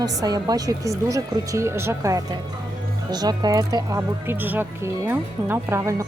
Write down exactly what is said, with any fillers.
Все, я бачу якісь дуже круті жакети. Жакети або піджаки. Ну, правильно,